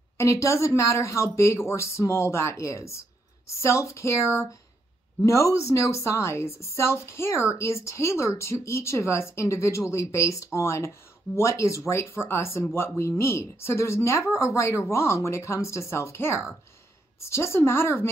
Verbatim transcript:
And it doesn't matter how big or small that is. Self-care knows no size. Self-care is tailored to each of us individually based on what is right for us and what we need. So there's never a right or wrong when it comes to self-care. It's just a matter of